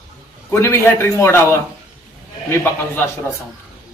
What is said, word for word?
कोणी मी हॅट्रिक मोडावं. मी बकासूरचा आशीर्वाद सांगतो.